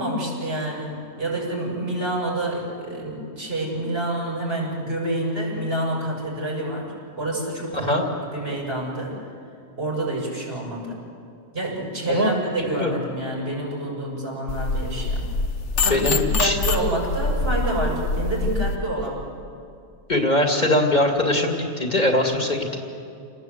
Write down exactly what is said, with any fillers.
olmamıştı yani. Ya da işte Milano'da şey Milano'nun hemen göbeğinde Milano Katedrali var. Orası da çok Aha. bir meydandı. Orada da hiçbir şey olmadı. Yani çevremde de görmedim yani benim bulunduğum zamanlarda yaşayan. Benim dikkatli olmakta fayda var, gittiğinde dikkatli olalım. Üniversiteden bir arkadaşım gittiydi, Erasmus'a gitti.